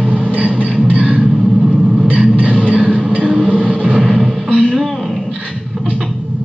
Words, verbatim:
Oh non.